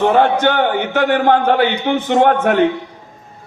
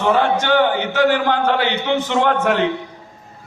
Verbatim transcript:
स्वराज्य इथं निर्माण झालं, इथून सुरुवात झाली.